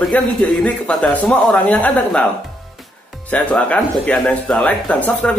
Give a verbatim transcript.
Berikan video ini kepada semua orang yang Anda kenal. Saya doakan bagi Anda yang sudah like dan subscribe